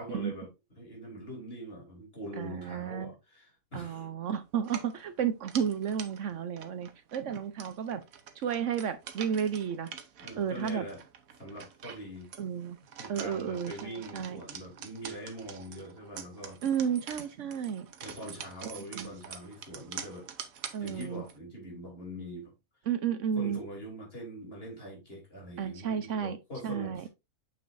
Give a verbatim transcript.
มันเลยแบบ เฮ้ย ไอ้นั่นมันรุ่นนี่หว่า มันกูรอูา รองเท้าอะ อ๋อ เป็น กูรู เรื่องรองเท้าแล้วอะไร เอ๊ย แต่รองเท้าก็แบบช่วยให้แบบวิ่งได้ดีนะ เออ ถ้ก็เานี่ยแบบ แหละ สำหรับข้อดี เออ เอการแบบอ ๆ ๆ ไปวิ่งใช่ สวนแบบไม่มีอะไรให้มองเยอะ ใช่เปล่า แล้วก็ ๆ อืม ใช่ ๆ ในตอนเช้าอะ วิ่งตอนเช้าที่สวนมันจะแบบ อย่างที่บอเออ ก อย่างที่บิ่มบอกมันมีแบบ อือ ๆ ๆ คนสูงอายุมาเต้น มาเล่นไทเก๊ก อะไรออา ย่างงี้ ใช่ แบบโคๆ ใชตรสงบ ่